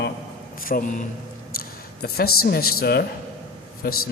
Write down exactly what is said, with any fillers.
from the first semester, first